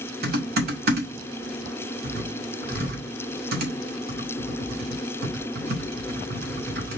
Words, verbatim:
(no speech)